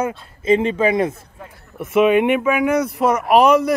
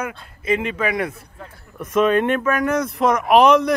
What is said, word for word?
independence. So independence for all the